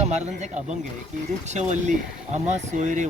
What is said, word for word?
महाराजांचा एक अभंग आहे की वृक्षवल्ली आम्हा सोयरे